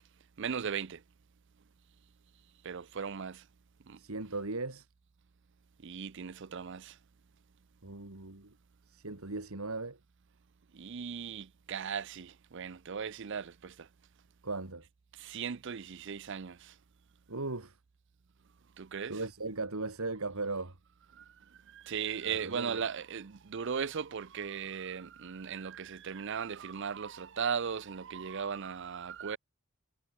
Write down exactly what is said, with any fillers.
Menos de veinte. Pero fueron más. ciento diez. Y tienes otra más. Uh, ciento diecinueve. Y casi. Bueno, te voy a decir la respuesta. ¿Cuánto? ciento dieciséis años. Uf. ¿Tú crees? Tuve cerca, tuve cerca, pero... Sí, eh, bueno, la, eh, duró eso porque en lo que se terminaban de firmar los tratados, en lo que llegaban a acuerdos,